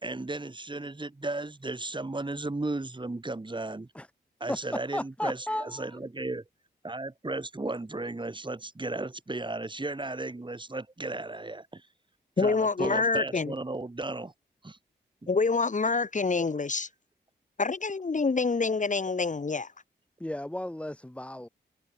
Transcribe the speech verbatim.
And then as soon as it does, there's someone as a Muslim comes on. I said, I didn't press, I said, look here, I pressed one for English. Let's get out, let's be honest. You're not English. Let's get out of here. So we want American. One on old Donald. We want American English. Ding, ding, ding, ding, ding, ding. Yeah. Yeah, one less vowel.